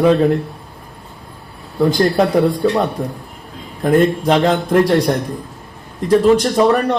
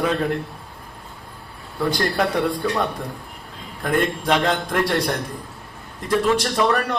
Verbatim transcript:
गणित दोनशे एकाहत्तरच किंवा बहात्तर कारण एक जागा त्रेचाळीस आहे ते इथे दोनशे चौऱ्याण्णव